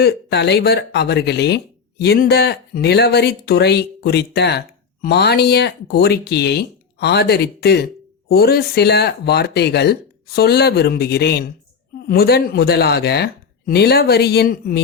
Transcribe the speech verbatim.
தலைவர் அவர்களே, இந்த நிலவரித்துறை குறித்த மானிய கோரிக்கையை ஆதரித்து ஒரு சில வார்த்தைகள் சொல்ல விரும்புகிறேன். முதன் முதலாக நிலவரியின்